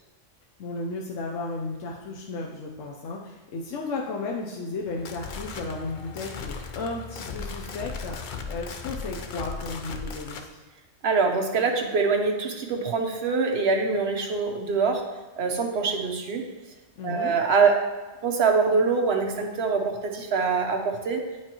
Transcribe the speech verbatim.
Bon, le mieux, c'est d'avoir une cartouche neuve, je pense. Hein. Et si on doit quand même utiliser bah, une cartouche, alors une bouteille qui est un petit peu plus sec, euh, tu conseilles quoi pour utiliser? Alors, dans ce cas-là, tu peux éloigner tout ce qui peut prendre feu et allumer le réchaud dehors euh, sans te pencher dessus. Mm-hmm. euh, à, pense à avoir de l'eau ou un extincteur portatif à, à porter.